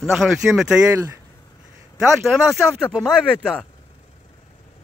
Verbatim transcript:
אנחנו יוצאים לטייל. טל, תראה מה אספת פה, מה הבאת?